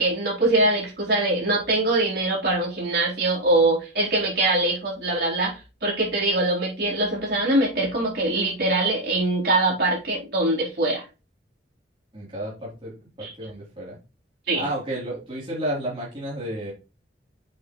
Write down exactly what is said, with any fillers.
que no pusiera la excusa de no tengo dinero para un gimnasio o es que me queda lejos, bla, bla, bla. Porque te digo, lo metí, los empezaron a meter como que literal en cada parque donde fuera. En cada parte, parque donde fuera. Sí. Ah, ok, lo, tú dices las, las máquinas de...